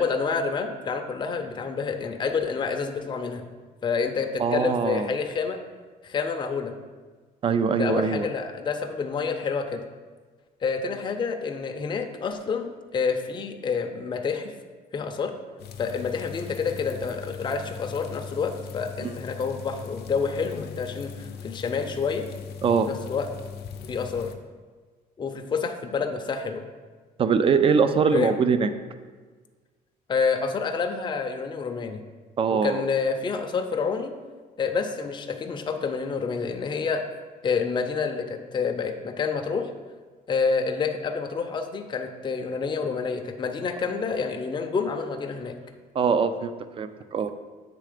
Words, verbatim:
اجود انواع الرمال في العالم كلها بيتعمل بها، يعني اجود انواع ازاز بيطلع منها. فانت بتتكلم في اه، حاجه خامه خامه مهوله. ايوه ده ايوه اول حاجه، ايوه. ده, ده سبب الميه الحلوه كده. آه تاني حاجه ان هناك اصلا آه في آه متاحف فيها اثار. فالمتاحف دي انت كده كده انت بتقول عايز تشوف اثار في نفس الوقت، فانت هناك اهو في بحر والجو حلو وانت عشان في الشمال شويه، وفي نفس اه. الوقت في اثار، وفي الفسح في البلد نفسها حلوه. طب ال- ايه إيه الاثار اللي موجود هناك؟ آه، آثار أغلبها يوناني وروماني، وكان اه. آه، فيها آثار فرعوني. آه، بس مش أكيد مش أكتر من يوناني وروماني، لأن هي آه، المدينة اللي كانت آه، بقت مكان مطروح. آه، اللي هي كانت قبل مطروح قصدي كانت آه، يونانية ورومانية، كانت مدينة كاملة، يعني اليونان جم عملوا مدينة هناك. اه اه، فهمتك فهمتك اه.